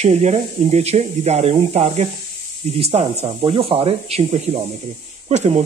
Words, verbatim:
scegliere invece di dare un target di distanza. Voglio fare cinque chilometri. Questo è molto